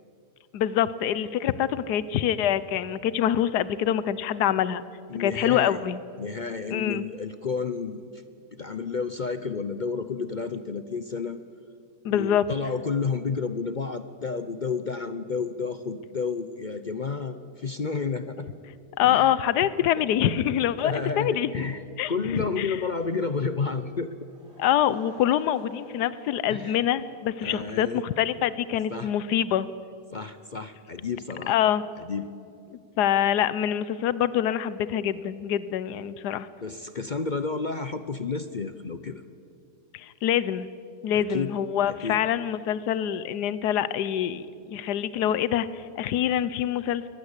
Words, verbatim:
بالظبط، الفكره بتاعته ما كانتش كان- ما كانتش مهروسه قبل كده وما كانش حد عملها، فكانت حلوه نهائي، قوي. نهائي انه امم. ال- الكون بيتعمل له سايكل ولا دوره كل ثلاثة وثلاثين سنه، بالظبط. وطلعوا كلهم بيقربوا لبعض، ده ابو ده ودعم ده وده اخد ده، يا جماعه في شنو هنا؟ اه اه، حضرتك بتعمل ايه؟ لو هو انت بتعمل ايه؟ كلهم كده طلعوا بيقربوا لبعض. اه، وكلهم موجودين في نفس الازمنه بس بشخصيات آه، مختلفه، دي كانت صح مصيبه. صح صح، عجيب صراحه، اه. عجيب. فلا، من المسلسلات برضو اللي انا حبيتها جدا جدا يعني بصراحه. بس كاساندرا ده والله هحطه في الليست يا اخي لو كده. لازم. لازم، اكيد هو اكيد. فعلا مسلسل ان انت لا ي- يخليك لو ايه ده، اخيرا في مسلسل